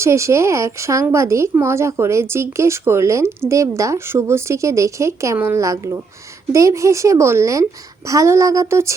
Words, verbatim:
শেষে এক সাংবাদিক মজা করে জিজ্ঞেস করলেন, দেবদা, শুভশ্রীকে দেখে কেমন লাগলো? দেব হেসে বললেন, ভালো লাগা তো